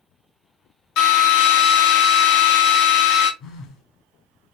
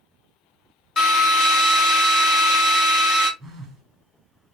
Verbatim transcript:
(no speech)